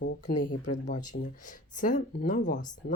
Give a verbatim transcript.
книги придбачення. Це на вас.